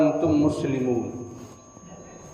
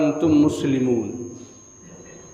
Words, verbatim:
antum muslimun.